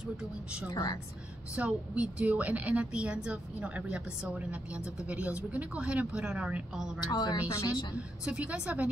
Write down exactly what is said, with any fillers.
we're doing showings. Correct. So we do, and, and at the end of, you know, every episode and at the end of the videos, we're going to go ahead and put out our all of our all information. Our information. So if you guys have any